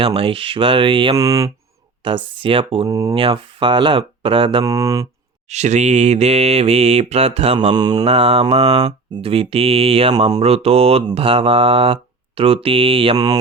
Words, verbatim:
ఐశ్వర్యం తస్య పుణ్యఫలప్రదం. శ్రీదేవి ప్రథమం నామ ద్వితీయమమృతోద్భవ తృతీయం